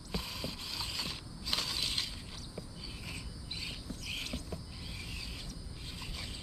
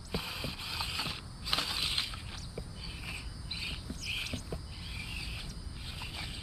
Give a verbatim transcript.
(no speech)